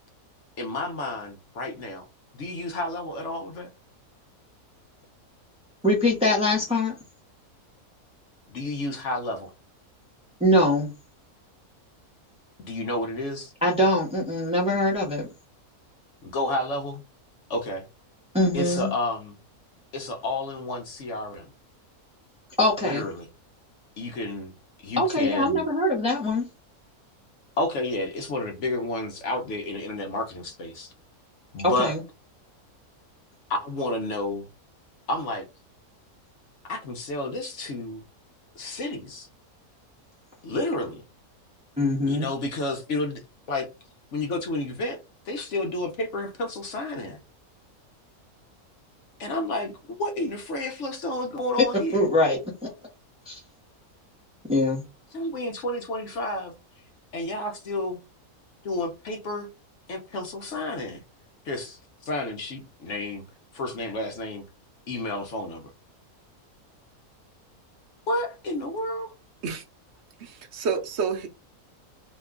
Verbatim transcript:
In my mind, right now, do you use high level at all, Yvette? Repeat that last part. Do you use high level? No. Do you know what it is? I don't. Mm-mm, never heard of it. Go high level? Okay. Mm-hmm. It's a um, it's an all-in-one C R M. Okay. Literally, you can. You okay. Can, yeah, I've never heard of that one. Okay, yeah, it's one of the bigger ones out there in the internet marketing space. Okay. But I want to know. I'm like, I can sell this to cities, literally. Mm-hmm. You know, because it would, like, when you go to an event, they still do a paper and pencil sign-in. And I'm like, what in the Fred Flintstone is going on here? Right. Yeah. We in twenty twenty-five, and y'all still doing paper and pencil sign-in. Here's sign-in sheet, name, first name, last name, email, phone number. What in the world? so, so